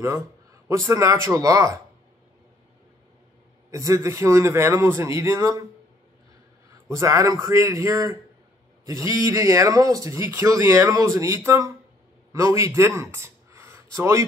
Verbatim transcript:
You know? What's the natural law? Is it the killing of animals and eating them? Was Adam created here? Did he eat the animals? Did he kill the animals and eat them? No, he didn't. So all you